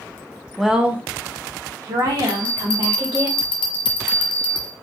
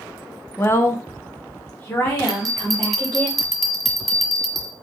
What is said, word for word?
Well, here I am. Come back again.